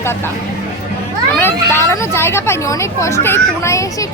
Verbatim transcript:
আমরা দাঁড়ানোর জায়গা পাইনি, অনেক কষ্টে এই কোনায় এসে